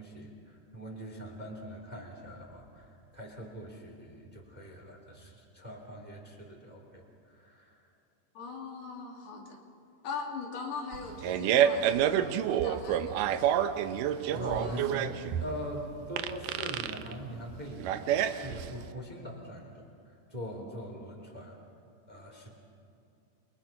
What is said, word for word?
如果你就是想单纯的看一下的话，开车过去就可以了，在车上放些吃的就 OK。哦，好的。啊，你刚刚还有。And yet another jewel from I F A R in your general direction. 呃，多多四里面你还可以。Like that. 湖心岛上坐坐轮船，呃是。